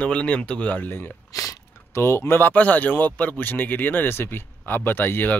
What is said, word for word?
बोला नहीं हम तो गुजार लेंगे। तो मैं वापस आ जाऊँगा ऊपर पूछने के लिए ना रेसिपी, आप बताइएगा।